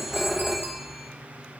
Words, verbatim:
(no speech)